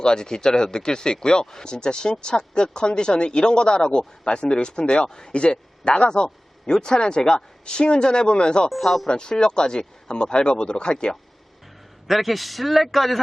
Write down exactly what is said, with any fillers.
까지 뒷자리에서 느낄 수 있고요. 진짜 신차급 컨디션이 이런 거다라고 말씀드리고 싶은데요. 이제 나가서 이 차량 제가 시운전 해보면서 파워풀한 출력까지 한번 밟아보도록 할게요. 네, 이렇게 실내까지